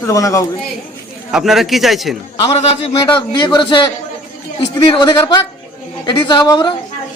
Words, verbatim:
দেব না কাউকে। আপনারা কি চাইছেন? আমরা চাইছি মেয়েটা বিয়ে করেছে, স্ত্রীর অধিকার পাক, এটি চাইবো আমরা।